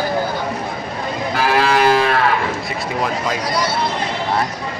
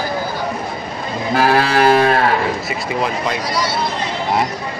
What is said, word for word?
sixty-one point five. Ha?